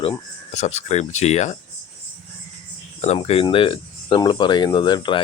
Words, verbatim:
Subscribe ചെയ്യുക. നമുക്ക് ഇന്ന് നമ്മൾ പറയുന്നത് ഡ്രാഗൺ